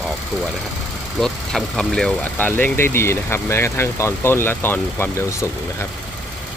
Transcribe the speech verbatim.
ออกตัวนะครับรถทำความเร็วอัตราเร่งได้ดีนะครับแม้กระทั่งตอนต้นและตอนความเร็วสูงนะครับ